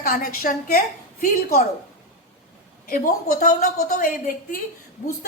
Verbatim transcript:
কানেকশনকে feel করো এবং কোথাও না কোথাও এই ব্যক্তি বুঝতে